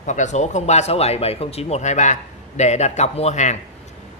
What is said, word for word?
hoặc là số không ba sáu bảy bảy không chín một hai ba để đặt cọc mua hàng.